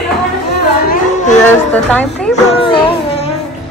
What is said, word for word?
Here's the timetable.